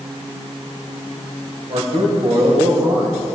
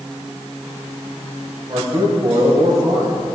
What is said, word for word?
Are good boiled or fine?